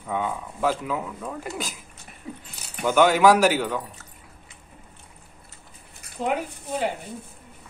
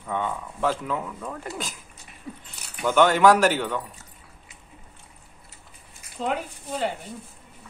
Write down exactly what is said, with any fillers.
हाँ बस नो नौटंकी बताओ, ईमानदारी बताओ।